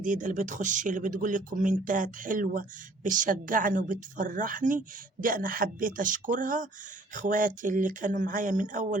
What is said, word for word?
جديدة اللي بتخش لي بتقول لي كومنتات حلوة بتشجعني وبتفرحني، دي أنا حبيت أشكرها. إخواتي اللي كانوا معايا من أول